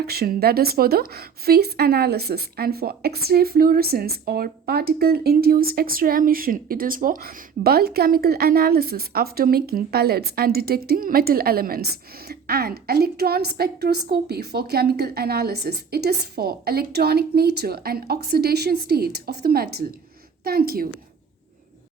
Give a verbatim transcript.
action, that is for the phase analysis, and for X-ray fluorescence or particle-induced X-ray emission, it is for bulk chemical analysis after making pellets and detecting metal elements. And electron spectroscopy for chemical analysis, it is for electronic nature and oxidation state of the metal. Thank you.